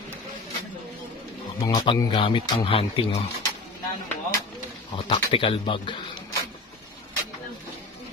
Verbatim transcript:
Mga panggamit pang hunting, oh. O, tactical bag.